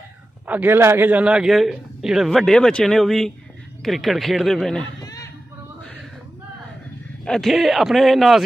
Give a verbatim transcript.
अगे लैके जाना, अगे जोड़े वड्डे बच्चे ने वो भी क्रिकेट खेडते पे ने। इत्थे अपने नास